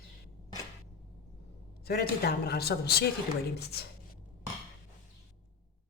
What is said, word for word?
それについては村が外の刺激でもいるんです。